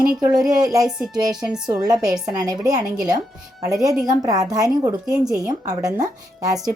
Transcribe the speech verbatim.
അങ്ങനെയൊക്കെയുള്ളൊരു life situations ഉള്ള പേഴ്സണാണ്. എവിടെയാണെങ്കിലും വളരെയധികം പ്രാധാന്യം കൊടുക്കുകയും ചെയ്യും. അവിടെ നിന്ന് ലാസ്റ്റ്